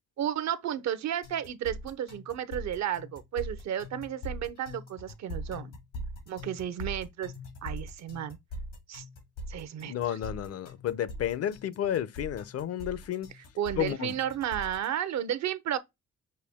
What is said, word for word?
uno punto siete y tres punto cinco metros de largo. Pues usted también se está inventando cosas que no son. Como que seis metros. Ay, ese man. seis metros. No, no, no, no, no. Pues depende del tipo de delfín. Eso es un delfín. Un común. Delfín normal. Un delfín pro.